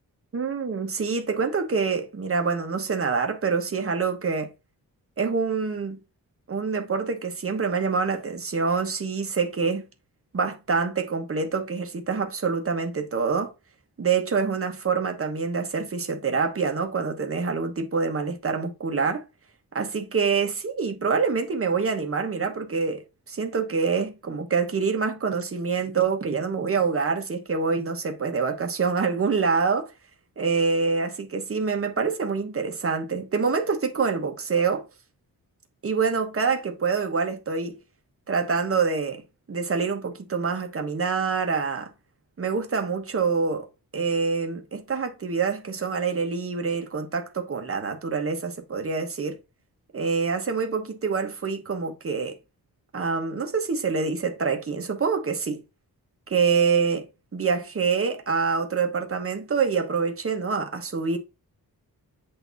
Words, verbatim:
Mm, sí, te cuento que, mira, bueno, no sé nadar, pero sí es algo que es un, un deporte que siempre me ha llamado la atención. Sí, sé que es bastante completo, que ejercitas absolutamente todo. De hecho, es una forma también de hacer fisioterapia, ¿no? Cuando tenés algún tipo de malestar muscular. Así que sí, probablemente me voy a animar, mira, porque siento que es como que adquirir más conocimiento, que ya no me voy a ahogar si es que voy, no sé, pues de vacación a algún lado. Eh, así que sí, me, me parece muy interesante. De momento estoy con el boxeo y bueno, cada que puedo igual estoy tratando de, de salir un poquito más a caminar. A- me gusta mucho eh, estas actividades que son al aire libre, el contacto con la naturaleza, se podría decir. Eh, hace muy poquito igual fui como que, am, no sé si se le dice trekking, supongo que sí, que viajé a otro departamento y aproveché, ¿no? a, a subir.